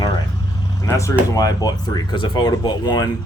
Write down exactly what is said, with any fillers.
All right. And that's the reason why I bought three, because if I would have bought one,